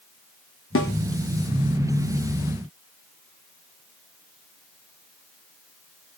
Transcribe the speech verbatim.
(no speech)